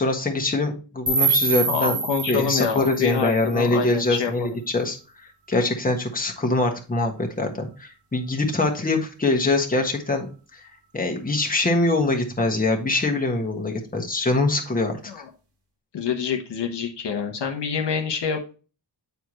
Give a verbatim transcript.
Sonrasında geçelim Google Maps üzerinden Tamam konuşalım ya. hesaplarız Benim yeniden. Yarın neyle aynen geleceğiz, şey neyle yapalım. gideceğiz. Gerçekten çok sıkıldım artık bu muhabbetlerden. Bir gidip tatil yapıp geleceğiz. Gerçekten ya hiçbir şey mi yoluna gitmez ya? Bir şey bile mi yoluna gitmez? Canım sıkılıyor artık. Düzelecek düzelecek ya. Sen bir yemeğini şey yap.